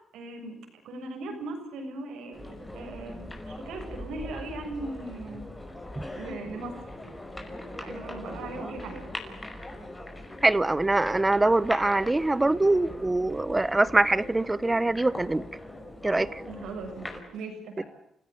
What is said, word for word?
آمم، كنا بنغنيها في مصر اللي هو إيه، آآ مش فاكرة بس الأغنية حلوة أوي يعني ل لمصر، هابقى أوريها لِك عليها. حلو أوي، أنا أنا هادوّر بقى عليها برضه و و وأسمع الحاجات اللي أنتِ قُلتِ لي عليها دي وأكلمِك، إيه رأيِك؟ خلاص، ماشي اتفقنا.